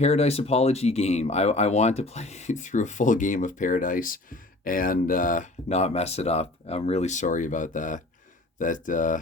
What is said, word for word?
Paradise Apology game. I, I want to play through a full game of Paradise and uh, not mess it up. I'm really sorry about that. That uh,